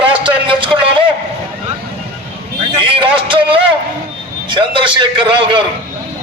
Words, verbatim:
రాష్ట్రాన్ని తెచ్చుకున్నాము. ఈ రాష్ట్రంలో చంద్రశేఖర్ రావు గారు